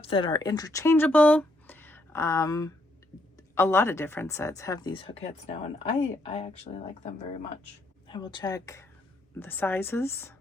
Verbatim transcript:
that are interchangeable. Um, a lot of different sets have these hook heads now, and I, I actually like them very much. I will check the sizes.